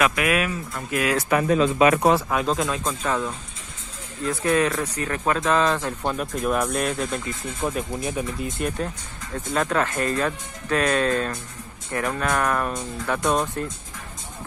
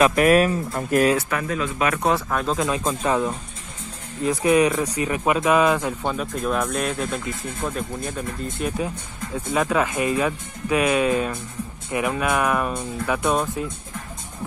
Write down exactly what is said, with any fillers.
Aunque están de los barcos, algo que no he contado. Y es que si recuerdas el fondo que yo hablé del veinticinco de junio de dos mil diecisiete, es la tragedia de, que era una, un dato, sí,